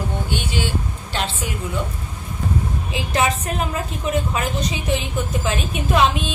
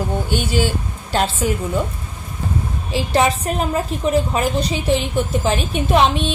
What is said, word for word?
এই যে টার্সেলগুলো, এই টার্সেল আমরা কি করে ঘরে বসেই তৈরি করতে পারি, কিন্তু আমি